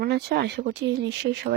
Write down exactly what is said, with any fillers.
কেমন আছো? আশা করছি নিশ্চয়ই সবাই